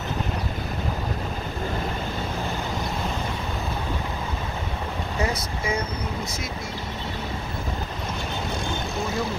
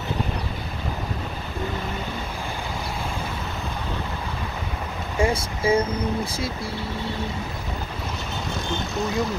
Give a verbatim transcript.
S M City. Ito yung